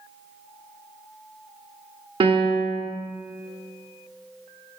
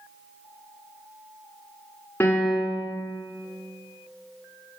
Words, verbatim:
(no speech)